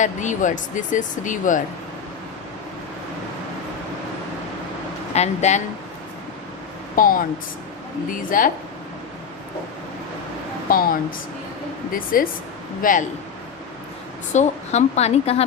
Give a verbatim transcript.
rivers. This is river. And then ponds. These are ponds. This is well. So हम पानी कहाँ